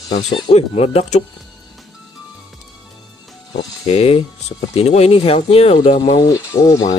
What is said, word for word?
Langsung, wih meledak cuk. Oke, seperti ini. Wah ini healthnya udah mau, oh my